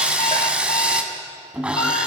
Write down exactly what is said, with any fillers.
(no speech)